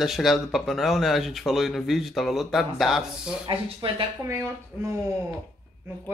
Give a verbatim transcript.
da chegada do Papai Noel, né? A gente falou aí no vídeo, tava lotadaço. Nossa, a gente foi até comer no... no...